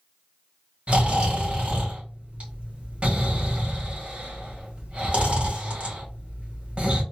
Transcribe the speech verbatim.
(no speech)